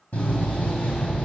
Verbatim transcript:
(no speech)